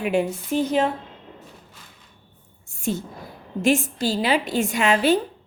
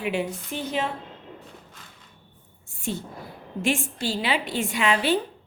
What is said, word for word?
Students, see here. See, this peanut is having